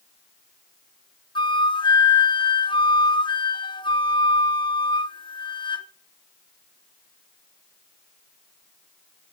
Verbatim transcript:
(no speech)